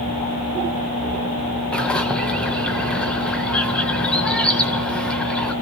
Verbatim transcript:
(no speech)